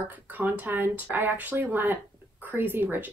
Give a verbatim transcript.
content. I actually went crazy rich